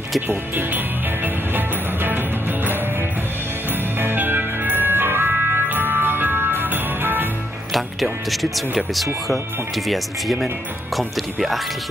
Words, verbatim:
geboten. Dank der Unterstützung der Besucher und diversen Firmen konnte die beachtliche